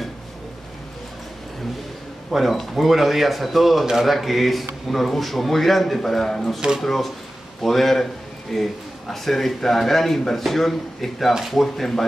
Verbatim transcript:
Bueno, muy buenos días a todos. La verdad que es un orgullo muy grande para nosotros poder eh, hacer esta gran inversión, esta puesta en valor.